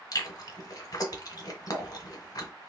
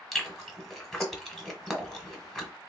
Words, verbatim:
(no speech)